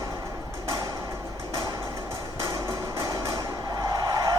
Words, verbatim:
(no speech)